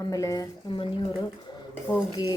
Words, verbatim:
ಆಮೇಲೆ ನಮ್ಮ ಮನೆಯವರು ಹೋಗಿ